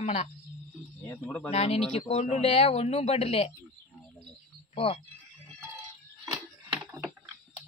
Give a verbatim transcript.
நான் இன்னைக்கு கொல்லுல ஒன்றும் படல போ.